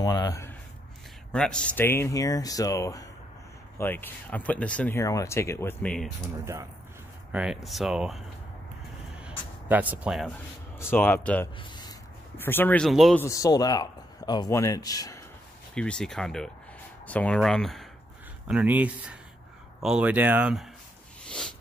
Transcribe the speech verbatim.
I want to, we're not staying here, so like I'm putting this in here. I want to take it with me when we're done. All right, so that's the plan. So I have to, for some reason Lowe's was sold out of one inch P V C conduit. So I want to run underneath all the way down